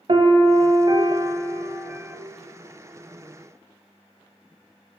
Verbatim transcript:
(no speech)